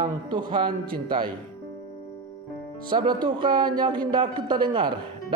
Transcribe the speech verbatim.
yang Tuhan cintai. Sabda Tuhan yang hendak kita dengar